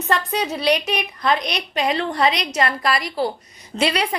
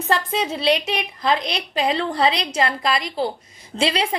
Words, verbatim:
सबसे रिलेटेड हर एक पहलू, हर एक जानकारी को दिव्य